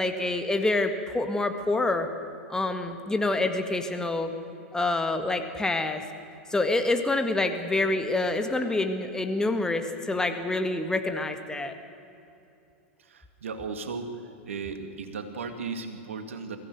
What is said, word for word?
like a, a very poor, more poorer, um, you know, educational, uh, like path. So it, it's going to be like very, uh, it's going to be a, a numerous to like really recognize that. Yeah, also, uh, if that part is important, that